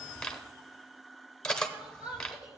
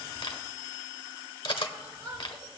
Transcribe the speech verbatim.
(no speech)